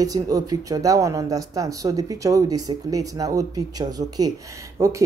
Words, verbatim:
old picture, that one understand. So the picture we will circulate now old pictures. Okay, okay.